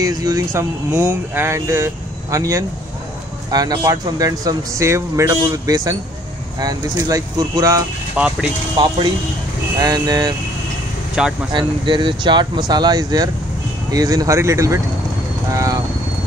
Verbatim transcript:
He is using some moong and uh, onion, and apart from that some save made up with besan, and this is like kurkura, papdi, papdi, and uh, chaat masala. And there is a chaat masala is there. He is in hurry little bit. Uh,